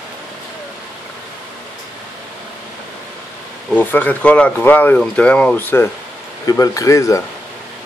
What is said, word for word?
הוא הופך את כל האקווריום, תראה מה הוא עושה. קיבל קריזה.